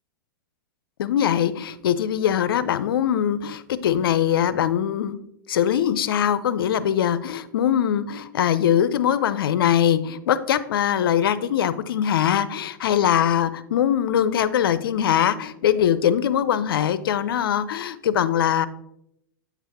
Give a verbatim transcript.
Đúng vậy. Vậy thì bây giờ đó bạn muốn cái chuyện này, à, bạn xử lý làm sao? Có nghĩa là bây giờ muốn, à, giữ cái mối quan hệ này bất chấp, a, lời ra tiếng vào của thiên hạ, hay là muốn nương theo cái lời thiên hạ để điều chỉnh cái mối quan hệ cho nó kêu bằng là